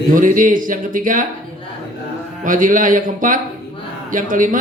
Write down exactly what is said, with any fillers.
Yuridis. Yang ketiga wadilah. Yang keempat, yang kelima